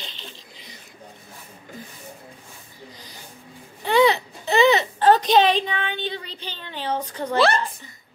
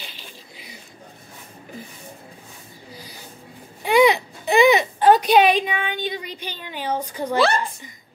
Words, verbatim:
Uh, uh, okay, now I need to repaint your nails because like. What?